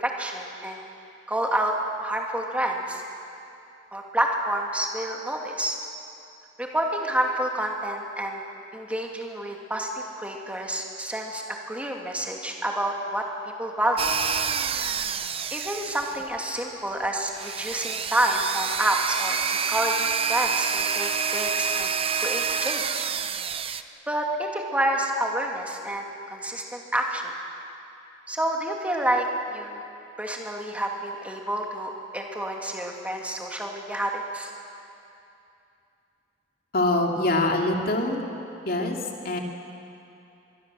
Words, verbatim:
protection and call out harmful trends, our platforms will notice. Reporting harmful content and engaging with positive creators sends a clear message about what people value. Even something as simple as reducing time on apps or encouraging friends to take breaks can create change. But it requires awareness and consistent action. So, do you feel like you personally have been able to influence your friends' social media habits? Oh, yeah, a little. Yes. And